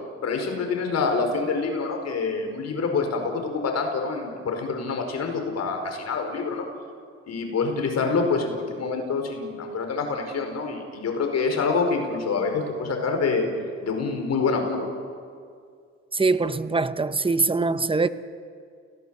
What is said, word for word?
Pero ahí siempre tienes la, la opción del libro, ¿no? Que un libro pues tampoco te ocupa tanto, ¿no? Por ejemplo, en una mochila no te ocupa casi nada un libro, ¿no? Y puedes utilizarlo pues en cualquier momento, sin, aunque no tengas conexión, ¿no? Y, y yo creo que es algo que incluso a veces te puede sacar de, de un muy buen apuro. Sí, por supuesto, sí, somos, se ve